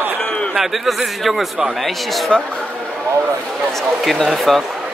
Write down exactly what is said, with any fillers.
Nou, dit was dus het jongensvak. Meisjesvak. Kinderenvak.